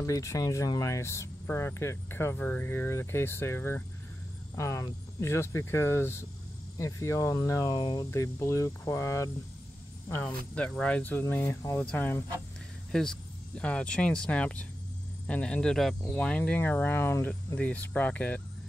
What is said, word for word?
I'll be changing my sprocket cover here, the case saver, um, just because if y'all know the blue quad um, that rides with me all the time, his uh, chain snapped and ended up winding around the sprocket